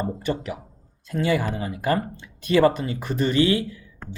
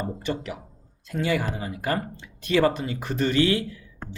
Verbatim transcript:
목적격 생략이 가능하니까 뒤에 봤더니 그들이